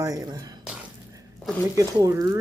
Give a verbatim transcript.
It make it hold